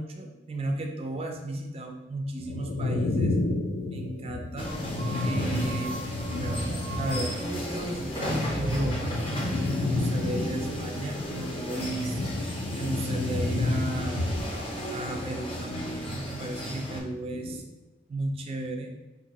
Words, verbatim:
Primero que todo, has visitado muchísimos países, me encanta. Eh, mira, la verdad que yo conocí Europa, me gustaría ir a España, no lo he visto, me gustaría ir a, a Perú, me parece que Perú es muy chévere.